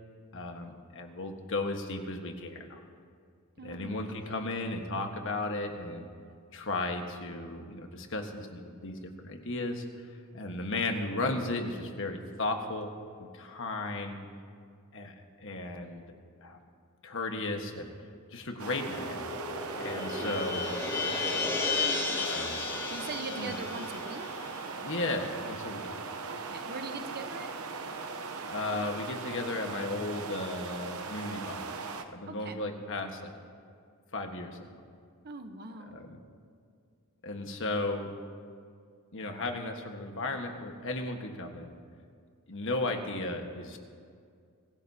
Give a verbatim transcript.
um, and we'll go as deep as we can. Anyone can come in and talk about it and try to, you know, discuss these, these different ideas. And the man who runs it is just very thoughtful, kind, and, and uh, courteous, and just a great man. And so, you said you get together once a week? Yeah. Where do you get together at? Uh, we get together at my old uh, community hall. I've been okay. going for like the past like five years now. Oh wow! Um, and so, you know, having that sort of environment where anyone could come in, no idea is